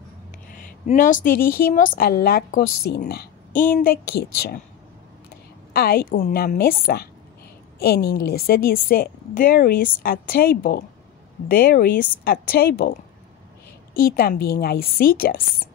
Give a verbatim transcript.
Nos dirigimos a la cocina. In the kitchen. Hay una mesa. En inglés se dice there is a table. There is a table. Y también hay sillas.